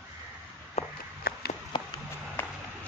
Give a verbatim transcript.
(no speech)